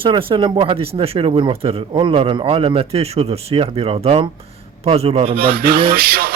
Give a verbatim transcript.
Aleyhi sellem bu hadisinde şöyle buyurmaktadır. Onların alameti şudur. Siyah bir adam, pazularından biri